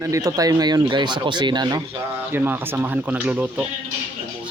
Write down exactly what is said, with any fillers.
Nandito tayo ngayon guys sa kusina, no? Yung mga kasamahan ko nagluluto.